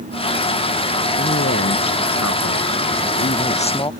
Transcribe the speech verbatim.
And small.